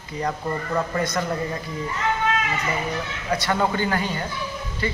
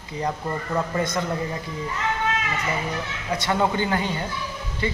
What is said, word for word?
कि आपको पूरा प्रेशर लगेगा कि मतलब अच्छा नौकरी नहीं है।